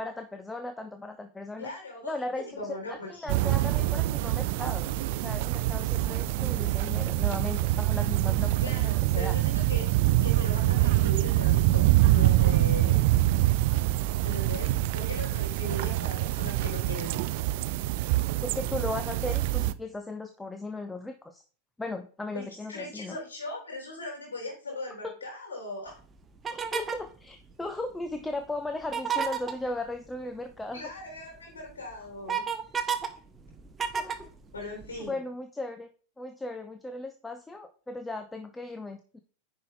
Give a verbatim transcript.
para tal persona, tanto para tal persona. Claro, no, la redistribución al final se da también por el mismo mercado. O sea, el mercado siempre distribuye ese dinero nuevamente bajo las mismas normas claro, que se da. Siento que, que me lo vas a distribuir en el mismo porque tú lo vas a hacer y tú sí piensas en los pobres y no en los ricos. Bueno, a menos de que no sea así, ¿no? Soy yo, pero eso solamente podía hacerlo del mercado. No, ni siquiera puedo manejar mis finanzas y ya voy a redistribuir el mercado. Claro, voy a ver el mercado. Bueno, en fin. Bueno, muy chévere, muy chévere, muy chévere el espacio, pero ya tengo que irme.